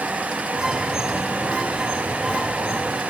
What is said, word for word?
(no speech)